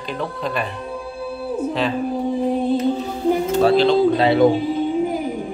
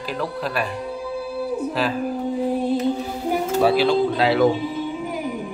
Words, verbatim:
cái nút thế này ha, và cái nút bên đây luôn.